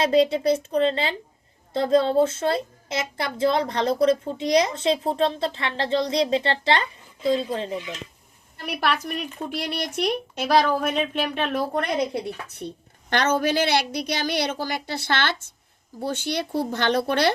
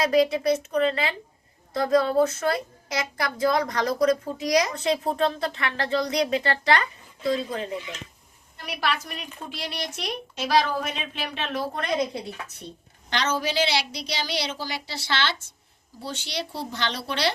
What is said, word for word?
বেটে পেস্ট করে নেন। তবে অবশ্যই এক কাপ জল ভালো করে ফুটিয়ে সেই ফুটন্ত ঠান্ডা জল দিয়ে বেটারটা তৈরি করে নেবেন। আমি পাঁচ মিনিট ফুটিয়ে নিয়েছি। এবার ওভেনের ফ্লেমটা লো করে রেখে দিচ্ছি। আর ওভেনের একদিকে আমি এরকম একটা সাজ বসিয়ে খুব ভালো করে